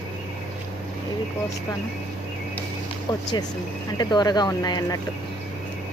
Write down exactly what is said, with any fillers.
ఇవి కోస్తాను. వచ్చేసింది అంటే దూరగా ఉన్నాయి అన్నట్టు.